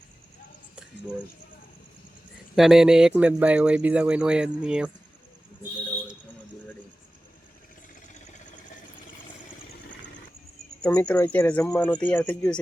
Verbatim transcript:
બોલ જાણે એને એકને જ બાય હોય, બીજા કોઈને હોય જ નહીં એમ. તો મિત્રો અત્યારે જમવાનું તૈયાર થઈ ગયું છે.